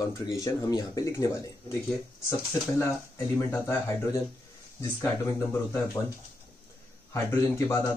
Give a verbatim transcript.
Configuration हम यहाँ पे लिखने वाले हैं। देखिए सबसे पहला एलिमेंट आता है हाइड्रोजन, जिसका एटॉमिक नंबर होता है वन। हाइड्रोजन के बाद